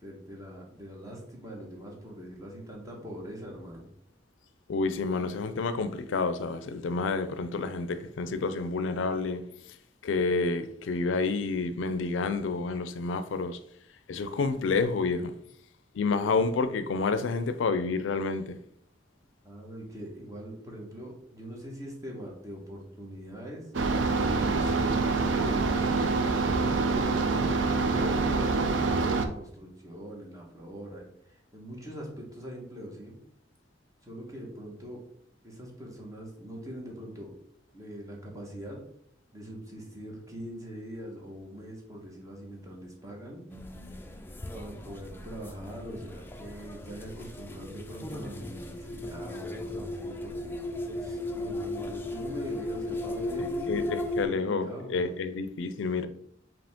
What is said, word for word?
de, de la, de la lástima de los demás, por decirlo así, tanta pobreza, hermano. Uy, sí, mano, ese es un tema complicado, ¿sabes? El tema de de pronto la gente que está en situación vulnerable, que, que vive ahí mendigando en los semáforos, eso es complejo, viejo. Y más aún porque cómo hará esa gente para vivir realmente. Ah, no, y que igual, por ejemplo, yo no sé si es tema de oportunidades la construcción, en la flora, en muchos aspectos hay empleo, ¿sí? Solo que de pronto estas personas no tienen de pronto eh, la capacidad de subsistir quince días o un mes, por decirlo así, mientras les pagan para poder trabajar, o sea, que ya se acostumbran de pronto a la necesidad, o entonces, no me debería ser Es que, es que Alejo, complicado. es, es difícil, mira.